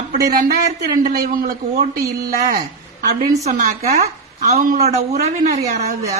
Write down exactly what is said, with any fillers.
அப்படி ரெண்டாயிரத்தி ரெண்டுல இவங்களுக்கு ஓட்டு இல்ல அப்படின்னு சொன்னாக்க அவங்களோட உறவினர் யாராவது